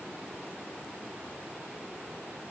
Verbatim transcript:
(no speech)